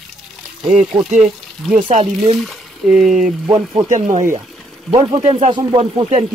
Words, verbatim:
Et côté bleu ça lui-même et bonne fontaine non ya. Bonne fontaine ça sont bonne fontaine